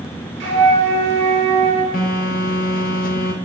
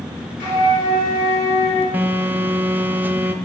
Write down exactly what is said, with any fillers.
(no speech)